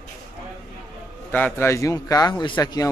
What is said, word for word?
Tá atrás de um carro. Esse aqui é um